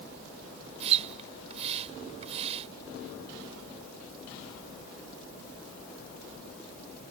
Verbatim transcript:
(no speech)